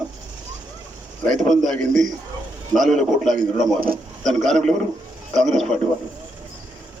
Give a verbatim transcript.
రైతు బంధు ఆగింది, నాలుగు వేల కోట్లు ఆగింది రుణమాఫీ. దాని కారణం ఎవరు? కాంగ్రెస్ పార్టీ వాళ్ళు.